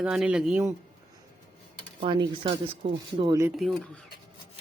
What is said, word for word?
लगाने लगी हूँ। पानी के साथ इसको धो लेती हूँ।